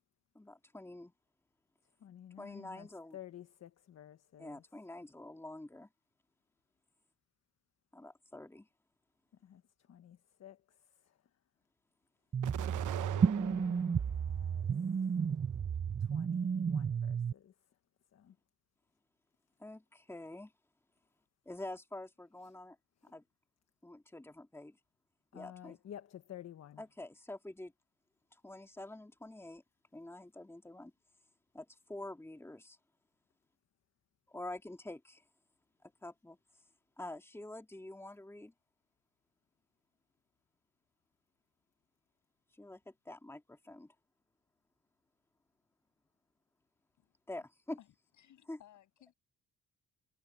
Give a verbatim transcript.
about twenty, twenty-nine. thirty-six verses. Yeah, twenty-nine is a little longer. How about thirty? That's twenty-six. twenty-one verses. So. Okay. Is that as far as we're going on it? I went to a different page. Yeah. Uh, yep, to thirty-one. Okay, so if we do twenty-seven and twenty-eight, twenty-nine, thirty, and thirty-one, that's four readers. Or I can take a couple. Uh, Sheila, do you want to read? Sheila, hit that microphone. There. uh, can